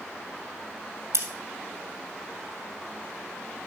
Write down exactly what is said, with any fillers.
(no speech)